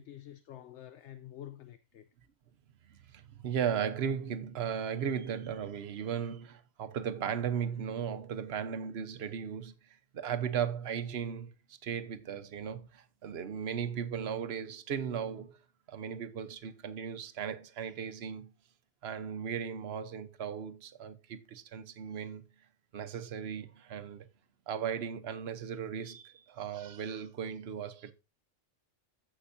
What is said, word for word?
is stronger and more connected. Yeah, I agree with uh, I agree with that, Ravi. Even after the pandemic, no, after the pandemic is reduced, the habit of hygiene stayed with us. You know, And then many people nowadays still now, uh, many people still continue san- sanitizing and wearing masks in crowds and keep distancing when necessary and avoiding unnecessary risk uh, while going to hospital